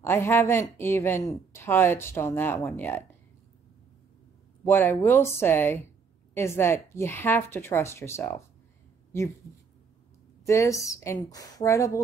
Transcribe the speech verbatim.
I haven't even touched on that one yet. What I will say is that you have to trust yourself. You've this incredible